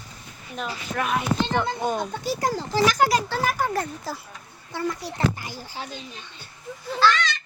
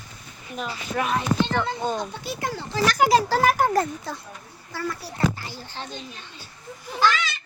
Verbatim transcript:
No, right. Ito naman, oh. Pakita mo. Kung nakaganto, nakaganto. Para makita tayo. Sabi niya. Ah!